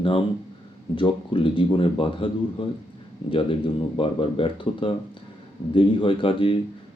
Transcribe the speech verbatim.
নাম জপ করলে জীবনের বাধা দূর হয়, যাদের জন্য বারবার ব্যর্থতা, দেরি হয় কাজে,